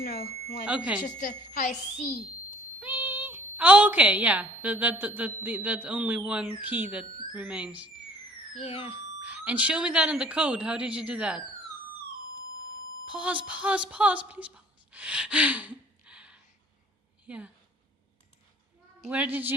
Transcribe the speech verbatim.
No, one. Okay. It's just the high C. Oh, okay, yeah. That that that that the, that only one key that remains. Yeah. And show me that in the code. How did you do that? Pause, pause, pause, please pause. Yeah. Where did you